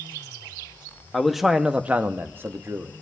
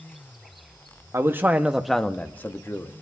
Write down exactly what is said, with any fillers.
I will try another plan on them, said the druid.